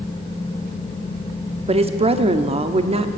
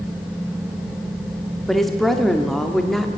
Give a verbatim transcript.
But his brother-in-law would not